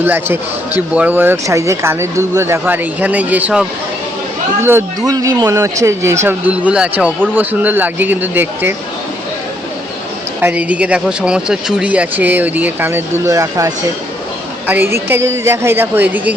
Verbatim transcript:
দুল আছে, কি বড় বড় সাইজের কানের দুলগুলো দেখো। আর এইখানে যেসব এগুলো দুলই মনে হচ্ছে যেসব দুলগুলো আছে, অপূর্ব সুন্দর লাগছে কিন্তু দেখতে। আর এদিকে দেখো সমস্ত চুড়ি আছে, ওইদিকে কানের দুলও রাখা আছে। আর এদিকটা যদি দেখাই, দেখো এদিকে